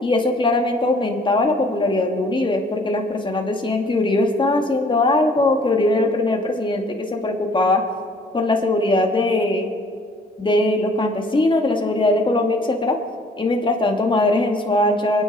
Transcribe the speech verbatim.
Y eso claramente aumentaba la popularidad de Uribe, porque las personas decían que Uribe estaba haciendo algo, que Uribe era el primer presidente que se preocupaba por la seguridad de, de los campesinos, de la seguridad de Colombia, etcétera. Y mientras tanto, madres en Soacha,